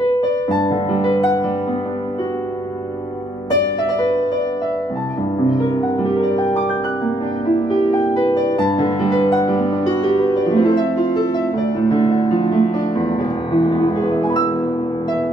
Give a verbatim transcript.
(no speech)